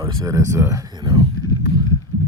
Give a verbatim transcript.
I said it's a, you know,